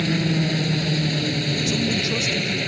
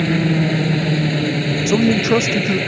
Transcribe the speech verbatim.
Some new trusty people.